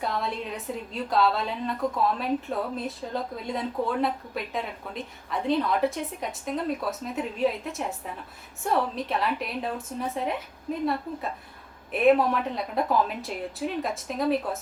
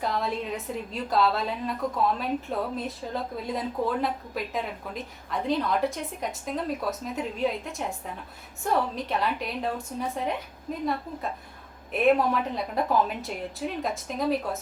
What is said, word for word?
కావాలి dress review కావాలని నాకు కామెంట్లో మీషోలోకి వెళ్ళి దాని కోడ్ నాకు పెట్టారనుకోండి, అది నేను ఆర్డర్ చేసి ఖచ్చితంగా మీకోసం అయితే రివ్యూ అయితే చేస్తాను. సో మీకు ఎలాంటి ఏం డౌట్స్ ఉన్నా సరే మీరు నాకు ఇంకా ఏ మొమాటం లేకుండా కామెంట్ చేయొచ్చు, నేను ఖచ్చితంగా మీకోసం